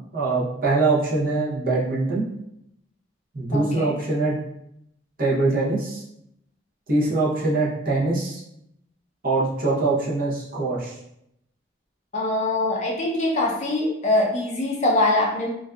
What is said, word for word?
अ, पहला ऑप्शन है बैडमिंटन, दूसरा ओके। ऑप्शन है टेबल टेनिस, तीसरा ऑप्शन है टेनिस और चौथा ऑप्शन है स्क्वॉश। आई थिंक ये काफी इजी सवाल आपने